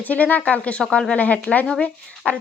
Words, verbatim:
ছিলে না, কালকে সকালবেলা হেডলাইন হবে। আর